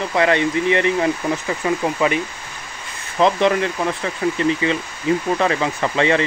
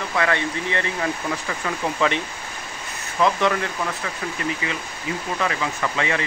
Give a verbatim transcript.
পায়রা engineering and construction company সব ধরনের কনস্ট্রাকশন কেমিক্যাল ইম্পোর্টার এবং সাপ্লাইয়ার